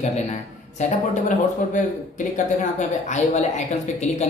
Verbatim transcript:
कर लेना है। सेटअप पोर्टेबल हॉटस्पॉट पे क्लिक करते हैं, आपको यहाँ पे आई वाले आइकन्स पे क्लिक करना